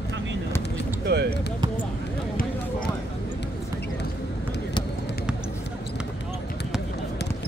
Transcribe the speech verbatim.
抗议的问题。对。比较多吧？